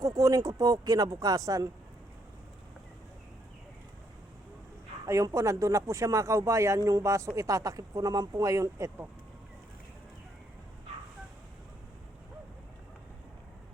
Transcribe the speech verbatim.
kukunin ko po kinabukasan. Ayun po, nandun na po siya mga kaubayan. Yung baso itatakip ko naman po ngayon ito.